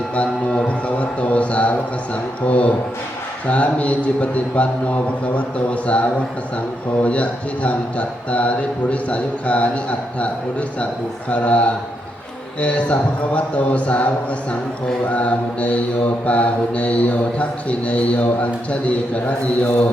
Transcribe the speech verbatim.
ปันโนภควโตสาวกสังโฆสามีจิปฏิปันโนภควโตสาวกสังโฆยะทิธรรมจัตตาริปุริสายุคานิอัตถปุริสบุคคาราเอสัพพะวะโตสาวกสังโฆอาหุเนโยปาหุเนโยทักขิเนโยอัญชลีกรณิโย